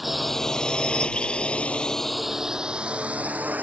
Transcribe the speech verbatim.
(no speech)